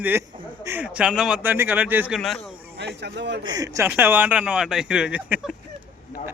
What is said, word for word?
చంద మొత్తాన్ని కలెక్ట్ చేసుకున్నా చందవాండ్ర అన్నమాట ఈరోజు.